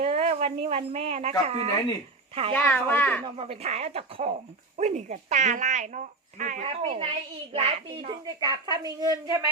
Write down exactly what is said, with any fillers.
เออวันนี้วันแม่นะคะกลับที่ไหนนี่ถ่ายเอาว่ามาไปถ่ายเอาจากของอุ้ยนี่ก็ตาลายเนาะถ่ายเอาปีไหนอีกหลายปีถึงจะกลับถ้ามีเงินใช่ไหม